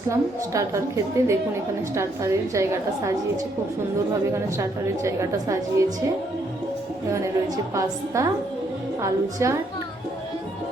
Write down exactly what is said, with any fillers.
Starter খেতে। দেখুন এখানে স্টার্টারের জায়গাটা সাজিয়েছে খুব সুন্দরভাবে, এখানে স্টার্টারের জায়গাটা সাজিয়েছে। এখানে রয়েছে পাস্তা, আলু চাট,